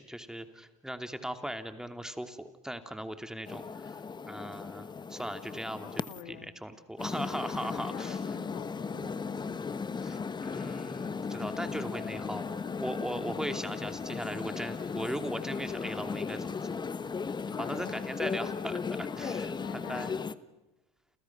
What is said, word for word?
就是让这些当坏人的没有那么舒服。但可能我就是那种，嗯，算了，就这样吧，就避免冲突。哈哈哈哈。嗯，不知道，但就是会内耗。我我我会想想，接下来如果真我如果我真变成 A 了，我应该怎么做？好，那咱改天再聊。拜拜。